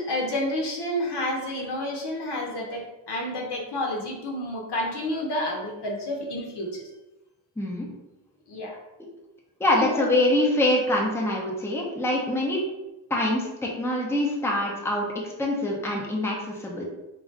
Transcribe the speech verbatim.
A generation has the innovation has the tech and the technology to m- continue the agriculture in future. Yeah. Yeah, that's a very fair concern, I would say. Like many times, technology starts out expensive and inaccessible.